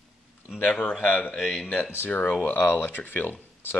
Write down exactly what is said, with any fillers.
never have a net zero uh, electric field. So